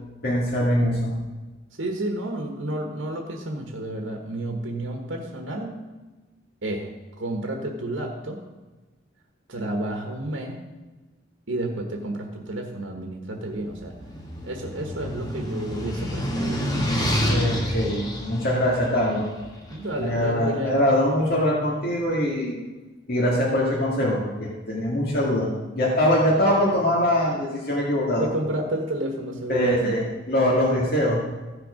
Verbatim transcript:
pensar en eso. Sí, sí, no, no, no lo pienses mucho, de verdad. Mi opinión personal es, cómprate tu laptop, trabaja un mes y después te compras tu teléfono, administrate bien, o sea, eso, eso es lo que yo hubiese Ok, muchas gracias, Carlos. pensado. Me, Dale, dale, agra- me William. agradó mucho hablar contigo y, y gracias por ese consejo, porque tenía mucha duda. Ya estaba, ya estaba por tomar la decisión Te equivocada. compraste el teléfono, seguramente. Pese, lo, los deseos.